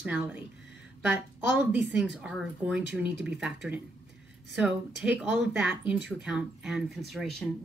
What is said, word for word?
personality. But all of these things are going to need to be factored in. So take all of that into account and consideration